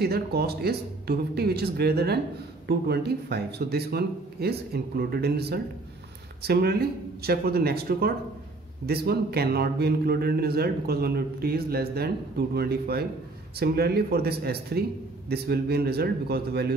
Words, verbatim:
see that cost is two fifty, which is greater than two twenty-five. So this one is included in result. Similarly, check for the next record. This one cannot be included in result because one fifty is less than two twenty-five. Similarly, for this S three, this will be in result because the value